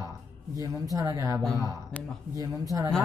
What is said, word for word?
ये मम छाना क्या है बा ये मम छाना